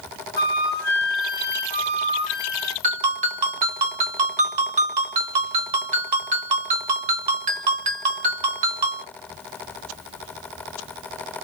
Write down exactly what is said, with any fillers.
(no speech)